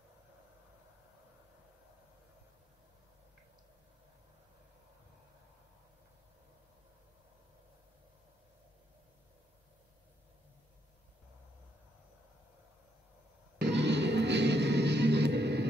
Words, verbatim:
(no speech)